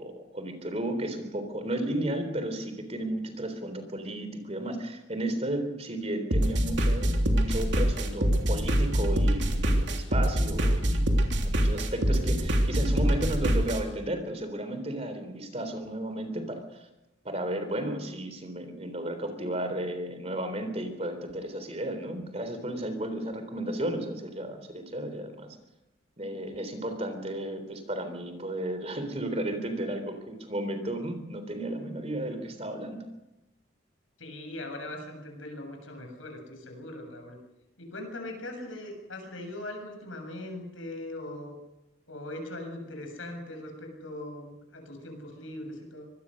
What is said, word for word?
o, o Víctor Hugo, que es un poco, no es lineal, pero sí que tiene mucho trasfondo político y demás. En esta, si bien tenía mucho, mucho trasfondo político y, y espacio, muchos aspectos que quizá en su momento no los lograba entender, pero seguramente le daré un vistazo nuevamente para, para ver, bueno, si, si me, me logra cautivar eh, nuevamente y puedo entender esas ideas, ¿no? Gracias por esa, esa recomendación, o sea, sería, sería chévere, y además eh, es importante pues, para mí poder lograr entender algo que en su momento no tenía la menor idea de lo que estaba hablando. Sí, ahora vas a entenderlo mucho mejor, estoy seguro, Raúl. Y cuéntame, ¿qué has, le has leído algo últimamente o, o hecho algo interesante respecto a tus tiempos libres y todo?